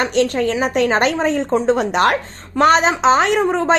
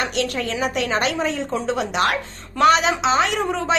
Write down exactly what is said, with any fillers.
என்ற எண்ணத்தை நடைமுறையில் கொண்டு வந்தால் மாதம் ஆயிரம் ரூபாய்